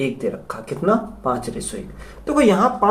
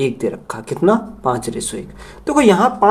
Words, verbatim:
एक दे रखा, कितना, पाँच रेसो एक। देखो यहाँ